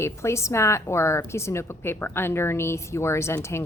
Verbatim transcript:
a placemat or a piece of notebook paper underneath your Zentangle